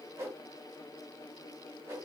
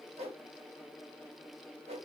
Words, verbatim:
(no speech)